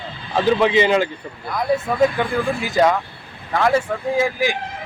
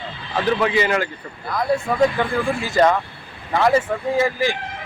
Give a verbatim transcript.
ಅದ್ರ ಬಗ್ಗೆ ಏನು ಹೇಳಕ್ಕೆ ಇಷ್ಟಪಡ್ತೀನಿ? ನಾಳೆ ಸಭೆ ಕರೆದಿರೋದು ನಿಜ. ನಾಳೆ ಸಭೆಯಲ್ಲಿ